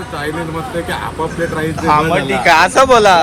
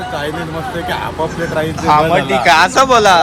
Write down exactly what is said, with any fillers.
Chinese मस्त की आपापले ट्राईज. ठीक आहे असं बोला.